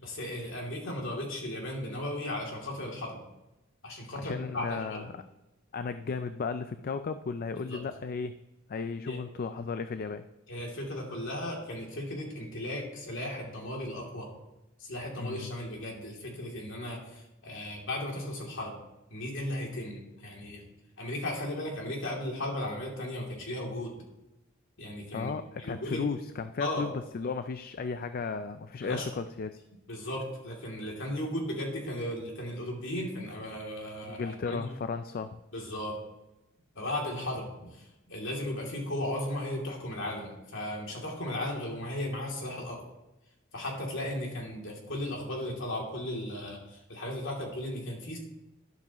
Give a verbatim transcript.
بس امريكا ما ضربتش اليابان بنووي علشان خاطر الحرب، عشان خاطر عشان الدفاع عن البلد. آه، انا الجامد بقى اللي في الكوكب، واللي هيقول لي لا بالظبط. ايه هيشوف انتوا حصل ايه في اليابان. هي الفكرة كلها كانت فكرة امتلاك سلاح الدمار الأقوى، سلاح الدمار امم. الشامل بجد. الفكرة إن أنا آه بعد ما تخلص الحرب مين إيه اللي هيتم؟ يعني أمريكا، خلي بالك أمريكا قبل الحرب العالمية التانية ما كانش ليها وجود. يعني كان اه كانت الوجود فلوس، كان فيها فلوس، بس آه اللي هو مفيش اي حاجه، مفيش اي ملهاش. ثقل سياسي. بالظبط، لكن اللي كان ليه وجود بجد كان اللي كان الأوروبيين، كان آه انجلترا، ألمانيا. فرنسا. بالظبط. فبعد الحرب لازم يبقى في قوة عظمى هي اللي بتحكم العالم، فمش هتحكم العالم غير وما هي معاها السلاح الأقوى. فحتى تلاقي إن كان في كل الأخبار اللي طالعة وكل ال- الحاجات اللي طالعة كانت بتقول إن كان في